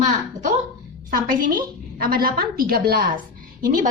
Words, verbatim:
betul? Sampai sini tambah delapan, tiga belas. Ini